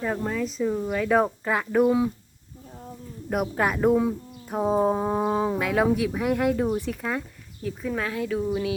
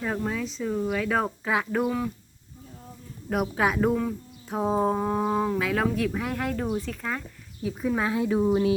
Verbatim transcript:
ดอกไม้สวยดอกกระดุมดอกกระดุมทองไหนลองหยิบให้ให้ดูสิคะหยิบขึ้นมาให้ดูนี่